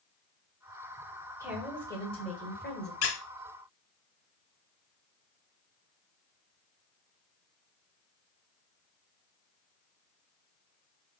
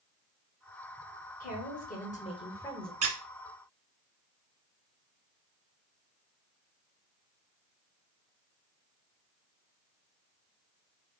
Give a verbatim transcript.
Karen was given to making friends.